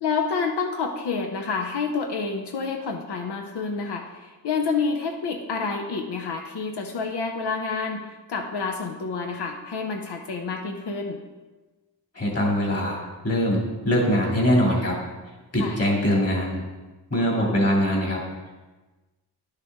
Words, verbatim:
แล้วการตั้งขอบเขตนะคะให้ตัวเองช่วยให้ผ่อนคลายมากขึ้นนะคะยังจะมีเทคนิคอะไรอีกนะคะที่จะช่วยแยกเวลางานกับเวลาส่วนตัวนะคะให้มันชัดเจนมากยิ่งขึ้นให้ตั้งเวลาเริ่มเลิกงานให้แน่นอนครับปิดค่ะ แจ้งเตือนงานเมื่อหมดเวลางานนะครับ